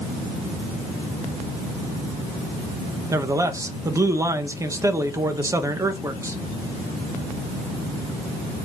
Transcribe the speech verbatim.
Nevertheless, the blue lines came steadily toward the southern earthworks.